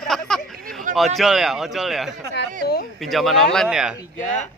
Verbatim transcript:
Ojol ya, ojol ya. Pinjaman online ya.